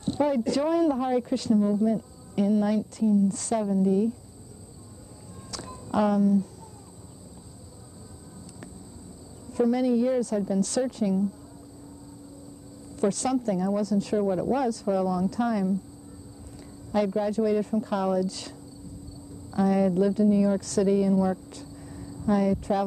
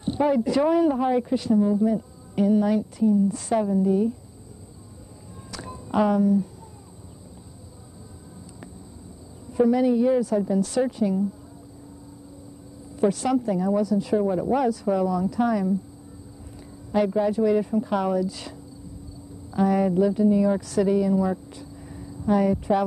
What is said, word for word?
Well, I joined the Hare Krishna movement in nineteen seventy. Um, for many years I'd been searching for something. I wasn't sure what it was for a long time. I had graduated from college. I had lived in New York City and worked. I traveled